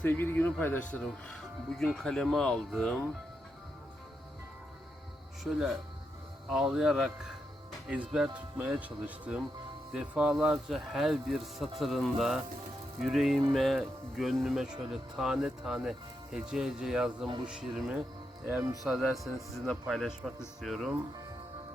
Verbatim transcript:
Sevgili gemi paydaşlarım, bugün kaleme aldım. Şöyle ağlayarak ezber tutmaya çalıştım. Defalarca her bir satırında yüreğime, gönlüme şöyle tane tane hece hece yazdım bu şiirimi. Eğer müsaade ederseniz sizinle paylaşmak istiyorum.